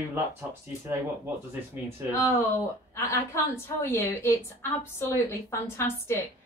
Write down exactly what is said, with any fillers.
laptops to you today. What what does this mean to? Oh, I, I can't tell you. It's absolutely fantastic.